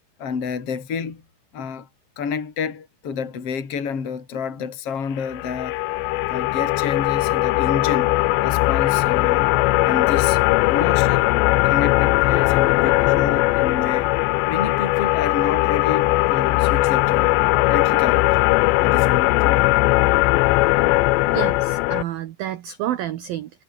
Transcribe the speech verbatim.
and uh, they feel uh, connected to that vehicle and uh, throughout that sound uh, the uh, gear changes and the engine response uh, and this emotional connected plays a big role in way many people are not ready to switch that uh, electrical it. That is one of the point. Yes, uh, that's what I'm saying.